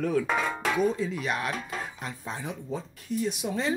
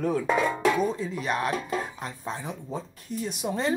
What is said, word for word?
Learn. Go in the yard and find out what key your song is.